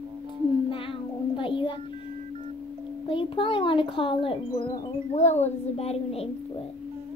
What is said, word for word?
mound, but you but you probably want to call it Whirl. Whirl is a better name for it.